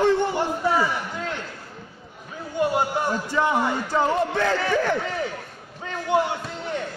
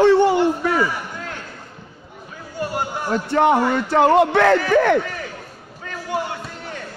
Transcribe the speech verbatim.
Ой, Вова, бей! Оттягивай, оттягивай, бей, бей!